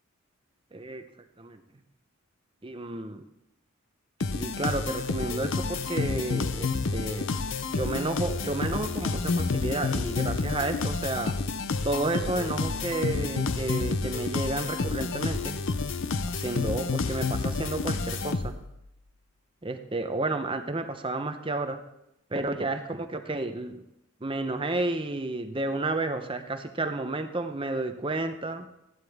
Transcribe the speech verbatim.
Eh, exactamente. Y, y claro, te recomiendo eso porque este, yo me enojo, yo me enojo con mucha facilidad y gracias a esto, o sea, todos esos enojos que, que, que me llegan recurrentemente, haciendo, porque me pasa haciendo cualquier cosa, este, o bueno, antes me pasaba más que ahora, pero ya es como que, ok, me enojé y de una vez, o sea, es casi que al momento me doy cuenta